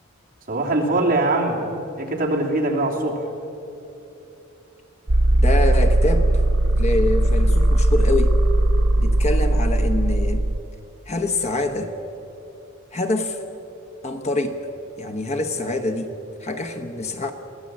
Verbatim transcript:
صباح الفل يا عم. ايه الكتاب اللي في ايدك ده على الصبح؟ ده كتاب لفيلسوف مشهور قوي. بيتكلم على ان هل السعادة هدف ام طريق؟ يعني هل السعادة دي حاجة احنا بنسعى